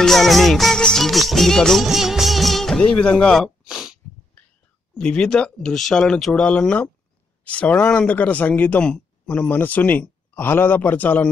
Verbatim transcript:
చేయాలని అనిపిస్తుంది కదూ. అదేవిధంగా వివిధ దృశ్యాలను చూడాలన్నా, శ్రవణానందకర సంగీతం మన మనస్సుని ఆహ్లాదపరచాలన్నా